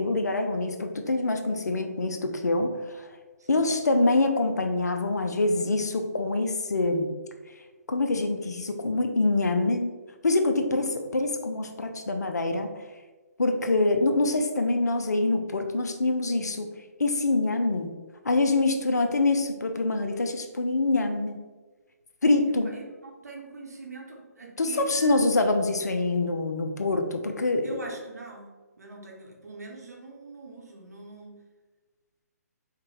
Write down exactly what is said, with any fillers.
ligaram nisso, porque tu tens mais conhecimento nisso do que eu. Eles também acompanhavam, às vezes, isso com esse... Como é que a gente diz isso? Como inhame. Pois é que eu digo, parece, parece como os pratos da Madeira, porque, não, não sei se também nós aí no Porto, nós tínhamos isso, esse inhame. Às vezes misturam, até nesse próprio margarito, às vezes põem inhame. Frito. Não tenho conhecimento... Aqui. Tu sabes se nós usávamos isso aí no, no Porto? Porque... Eu acho que não. Eu não tenho... Pelo menos eu não, não uso. Não,